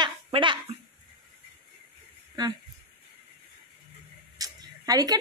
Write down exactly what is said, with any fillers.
വിടാം. ആ അഴിക്കട്ടെ.